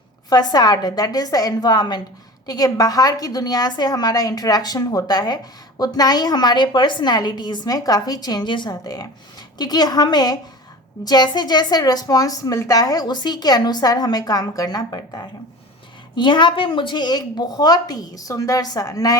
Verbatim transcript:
Facade, that is the environment, ठीक है। बाहर की दुनिया से हमारा इंटरेक्शन होता है, उतना ही हमारे पर्सनैलिटीज़ में काफ़ी चेंजेस आते हैं, क्योंकि हमें जैसे जैसे रिस्पॉन्स मिलता है उसी के अनुसार हमें काम करना पड़ता है। यहाँ पे मुझे एक बहुत ही सुंदर सा नया